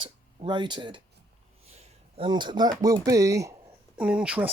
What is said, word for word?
rated. And that will be an interesting